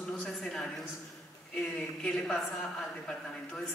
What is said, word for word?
unos escenarios, eh, ¿qué le pasa al Departamento de